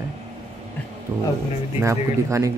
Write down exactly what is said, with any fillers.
तो मैं आपको दिखाने